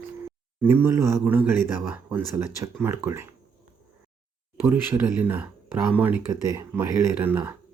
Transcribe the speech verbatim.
ನಿಮ್ಮಲ್ಲೂ ಆ ಗುಣಗಳಿದ್ದಾವ? ಒಂದು ಸಲ ಚೆಕ್ ಮಾಡಿಕೊಳ್ಳಿ. ಪುರುಷರಲ್ಲಿನ ಪ್ರಾಮಾಣಿಕತೆ ಮಹಿಳೆಯರನ್ನು